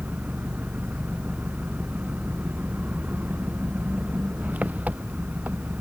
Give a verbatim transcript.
(no speech)